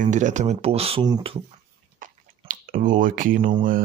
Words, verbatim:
diretamente para o assunto, vou aqui num,